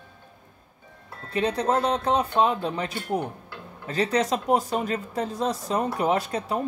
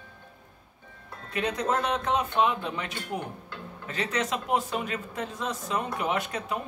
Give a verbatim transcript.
Eu queria ter guardado aquela fada, mas tipo, a gente tem essa poção de revitalização que eu acho que é tão